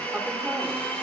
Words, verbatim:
Apa itu?